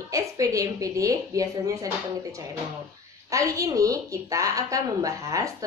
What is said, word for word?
S P D M P D, biasanya saya dipanggil Teacher Eno. Kali ini kita akan membahas